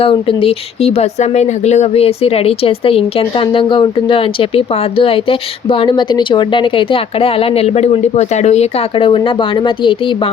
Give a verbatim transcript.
ఉంటుంది. ఈ బస్సు అమ్మాయి నగలు అవి వేసి రెడీ చేస్తే ఇంకెంత అందంగా ఉంటుందో అని చెప్పి పార్దు అయితే భానుమతిని చూడడానికి అయితే అక్కడే అలా నిలబడి ఉండిపోతాడు. ఇక అక్కడ ఉన్న భానుమతి అయితే ఈ